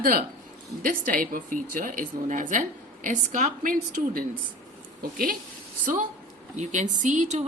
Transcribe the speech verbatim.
The, this type of feature is known as an escarpment, students. Okay, so you can see it over